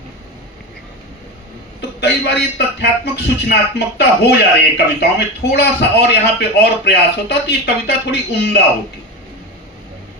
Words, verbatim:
तो कई बार ये तथ्यात्मक सूचनात्मकता हो जा रही है कविताओं में, थोड़ा सा और यहाँ पे और प्रयास होता तो ये कविता थोड़ी उम्दा होती।